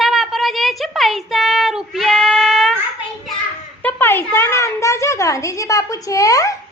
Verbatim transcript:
વાપરવા જઈએ છે પૈસા રૂપિયા તો પૈસાના અંદાજો ગાંધીજી બાપુ છે